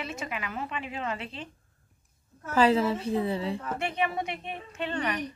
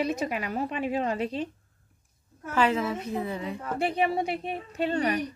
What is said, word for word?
লিচু কেন আম্মু পানি ফেলো না দেখি পায়জামা ভিজে যাবে দেখি আম্মু দেখি ফেলো না